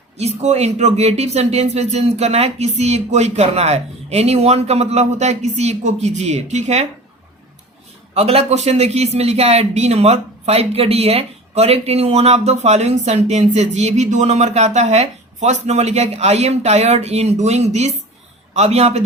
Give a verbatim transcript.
इसको interrogative sentence में change करना है, किसी एक को ही करना है। एनी वन का मतलब होता है किसी एक को कीजिए, ठीक है। अगला क्वेश्चन देखिए, इसमें लिखा है डी नंबर फाइव का डी है, correct any one of the following sentences. ये भी दो नंबर का आता है। फर्स्ट नंबर लिखा है I am tired in doing this. अब यहाँ पे